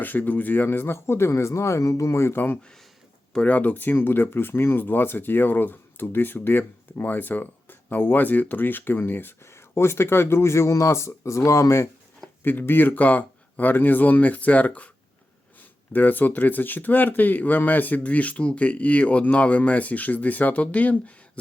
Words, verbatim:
Перший, друзі, я не знаходив, не знаю. Ну, думаю, там порядок цін буде плюс-мінус двадцять євро. Туди-сюди мається на увазі трішки вниз. Ось така, друзі, у нас з вами підбірка гарнізонних церкв. дев'ятсот тридцять четвертий в ем есі дві штуки і одна в ем есі шістдесят один.